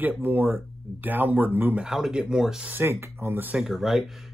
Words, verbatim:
get more downward movement, how to get more sink on the sinker, right?